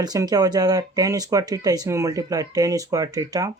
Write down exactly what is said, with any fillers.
LCM क्या हो जाएगा टेन स्क्वायर थीटा, इसमें मल्टीप्लाई टेन स्क्वायर थीटा